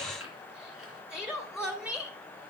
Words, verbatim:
They don't love me.